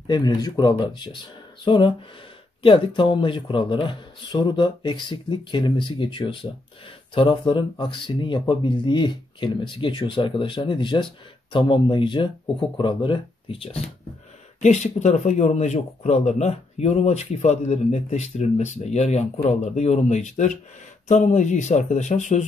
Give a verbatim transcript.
emredici kurallar diyeceğiz. Sonra geldik tamamlayıcı kurallara. Soruda eksiklik kelimesi geçiyorsa, tarafların aksini yapabildiği kelimesi geçiyorsa arkadaşlar ne diyeceğiz? Tamamlayıcı hukuk kuralları diyeceğiz. Geçtik bu tarafa yorumlayıcı hukuk kurallarına. Yorum açık ifadelerin netleştirilmesine yarayan kurallar da yorumlayıcıdır. Tanımlayıcı ise arkadaşlar söz